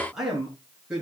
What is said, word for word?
I am